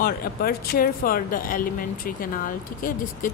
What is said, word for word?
और aperture for the alimentary canal, ठीक है, जिसके